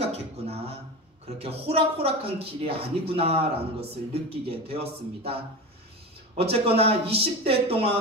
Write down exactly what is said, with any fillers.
생각했구나. 그렇게 호락호락한 길이 아니구나 라는 것을 느끼게 되었습니다. 어쨌거나 이십 대 동안